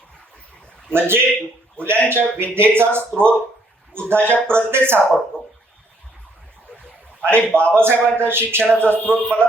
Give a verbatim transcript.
म्हणजे फुल्यांच्या विद्येचा स्त्रोत बुद्धाच्या प्रज्ञेत सापडतो आणि बाबासाहेबांच्या शिक्षणाचा स्त्रोत मला